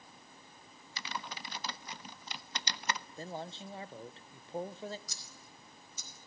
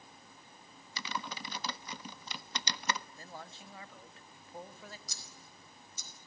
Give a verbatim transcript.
Then launching our boat, we pull for the